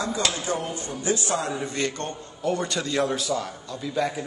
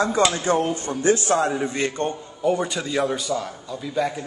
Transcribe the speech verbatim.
I'm going to go from this side of the vehicle over to the other side. I'll be back in